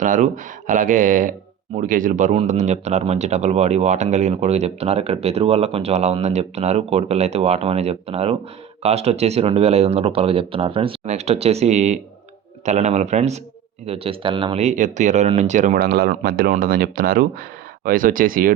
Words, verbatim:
చెప్తున్నారు. అలాగే మూడు కేజీలు బరువు ఉంటుందని చెప్తున్నారు. మంచి డబుల్ బాడీ వాటం కలిగిన కోడిగా చెప్తున్నారు. ఇక్కడ బెదురు వల్ల కొంచెం అలా ఉందని చెప్తున్నారు. కోడిపిల్ల అయితే వాటం అని చెప్తున్నారు. కాస్ట్ వచ్చేసి రెండు వేల ఐదు వందల రూపాయలుగా చెప్తున్నారు ఫ్రెండ్స్. నెక్స్ట్ వచ్చేసి తెల్లనెమలి ఫ్రెండ్స్. ఇది వచ్చేసి తెల్లనెమలి. ఎత్తు ఇరవై రెండు నుంచి ఇరవై మూడు అంగుళాల మధ్యలో ఉంటుందని చెప్తున్నారు. వయసు వచ్చేసి